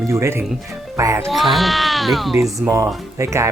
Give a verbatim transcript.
มันอยู่ได้ถึงแปดครั้ง Big Din Small ได้กลาย